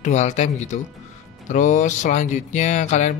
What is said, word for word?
dual time gitu. Terus selanjutnya kalian